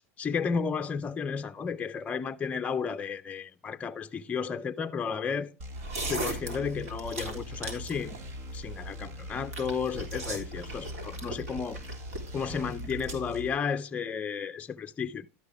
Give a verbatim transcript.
sí que tengo como la sensación esa, ¿no? De que Ferrari mantiene el aura de, de marca prestigiosa, etcétera, pero a la vez soy consciente de que no lleva muchos años sin, sin ganar campeonatos, etcétera. Y decía, no, no sé cómo, cómo se mantiene todavía ese, ese prestigio.